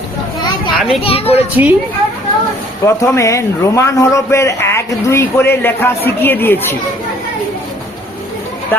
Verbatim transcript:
আমি কি করেছি, প্রথমে রোমান হরফের এক দুই করে লেখা শিখিয়ে দিয়েছি।